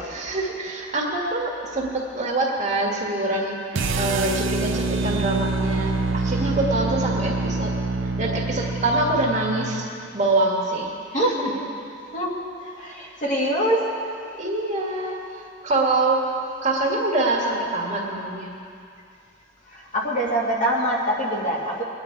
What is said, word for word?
Aku tuh sempet lewat kan seliweran uh, cuplikan-cuplikan dramanya. Akhirnya aku tonton satu episode. Dan episode pertama aku udah nangis bawang sih. Serius? Iya. Kalau kakaknya udah sampai tamat namanya? Aku udah sampai tamat, tapi bentar. Aku